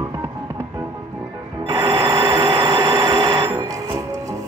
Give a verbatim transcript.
(no speech)